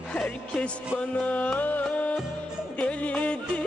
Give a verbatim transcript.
Herkes bana deli